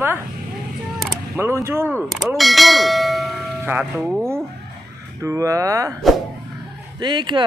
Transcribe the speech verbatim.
Apa? Meluncur, meluncur. Satu, dua, tiga.